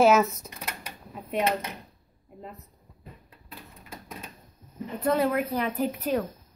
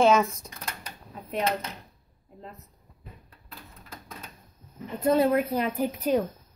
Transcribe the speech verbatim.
Passed. I failed. I messed. It's only working on tape two.